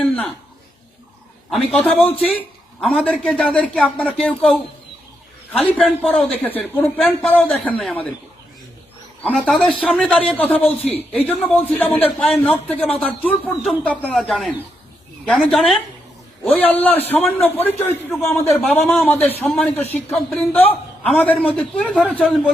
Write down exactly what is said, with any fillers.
না। আমি কথা বলছি, আমাদেরকে যাদেরকে আপনারা কেউ কেউ খালি প্যান্ট পরাও দেখেছেন, কোনো প্যান্ট পরাও দেখেন নাই আমাদেরকে, আমরা তাদের সামনে দাঁড়িয়ে কথা বলছি। এই জন্য বলছি যে আমাদের পায়ের নখ থেকে মাথার চুল পর্যন্ত আপনারা জানেন। কেন জানেন? ওই আল্লাহর সামান্য পরিচয়টুকু আমাদের বাবা মা, আমাদের সম্মানিত শিক্ষকবৃন্দ আমাদের মধ্যে তুলে ধরেছেন।